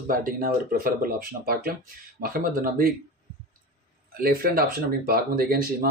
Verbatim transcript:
பேட்டிங்னா ஒரு ப்ரிஃபரபிள் ஆப்ஷனை பார்க்கலாம். முகமது நபி லெஃப்ட் ஹேண்ட் ஆப்ஷன் அப்படின்னு பார்க்கும்போது எகெயின் ஷிமா